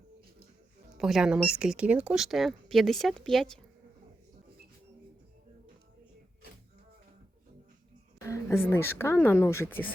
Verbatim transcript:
Поглянемо, скільки він коштує. п'ятдесят п'ять. Знижка на ножиці